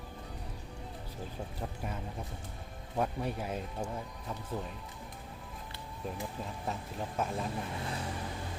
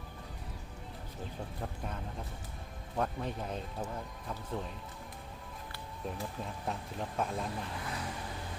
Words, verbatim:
สวยสดงดงามนะครับผมวัดไม่ใหญ่แต่ว่าทำสวยสวยงดงามตามศิลปะล้านนา